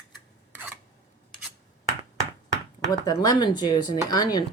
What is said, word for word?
with the lemon juice and the onion